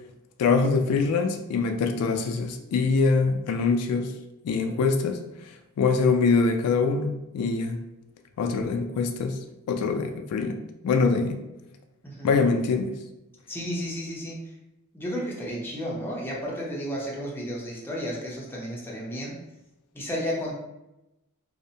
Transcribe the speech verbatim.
trabajos de freelance y meter todas esas I A, anuncios y encuestas. Voy a hacer un video de cada uno y ya. Otro de encuestas, otro de freelance. Bueno, de... Ujú. Vaya, ¿me entiendes? Sí, sí, sí, sí, sí. Yo creo que estaría chido, ¿no? Y aparte te digo, hacer los videos de historias, que esos también estarían bien. Quizá ya con